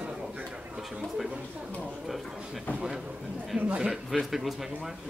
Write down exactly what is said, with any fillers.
osiemnastego? dwudziestego ósmego maja?